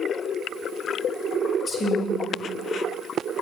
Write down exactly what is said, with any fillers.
two,